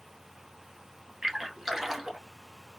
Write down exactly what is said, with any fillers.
(no speech)